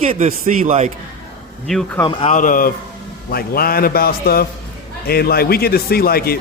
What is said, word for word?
get to see like you come out of like lying about stuff, and like we get to see like it